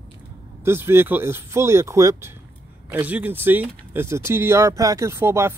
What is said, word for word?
This vehicle is fully equipped. As you can see, it's the T D R package four by four.